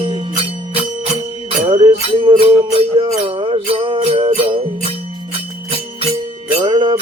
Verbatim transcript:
Hari सिमरो Maiya Sharda Ganpati